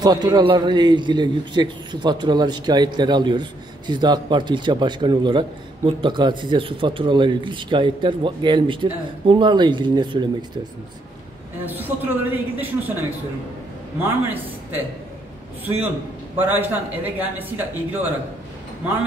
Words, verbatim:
Faturalarla ilgili yüksek su faturaları şikayetleri alıyoruz. Siz de AK Parti ilçe başkanı olarak mutlaka size su faturaları ilgili şikayetler gelmiştir. Evet. Bunlarla ilgili ne söylemek istersiniz? E, su faturaları ile ilgili de şunu söylemek istiyorum. Marmaris'te suyun barajdan eve gelmesiyle ilgili olarak Marmaris